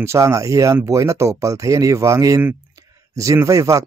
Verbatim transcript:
changa hian buaina to pal thei ani wangin zin vai vak